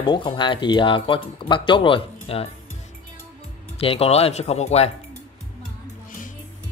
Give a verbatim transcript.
bốn không hai thì uh, có bắt chốt rồi. À. Vậy con đó em sẽ không có qua.